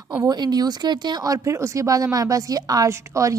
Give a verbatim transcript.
वो इंड्यूस करते हैं और फिर उसके बाद हमारे पास ये आर्च्ड और